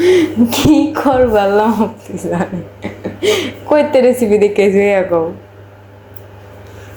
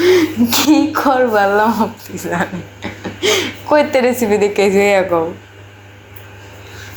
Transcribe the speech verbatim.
কি করবো আল্লাহ মাফি জানে কইতে রেসিপি দেখে যে এখন